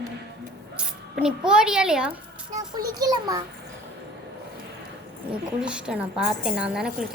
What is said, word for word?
இப்போ நீ போறியா இல்லையா? நான் குளிக்கலம்மா. நீ குளிச்சிட்ட, நான் பார்த்தேன். நான் தானே குளிக்க